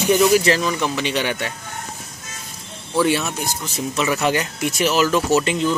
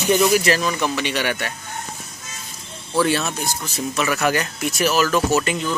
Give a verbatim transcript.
जो कि genuine company का रहता है। और यहाँ पे इसको सिंपल रखा गया, पीछे ऑल्डो कोटिंग यूज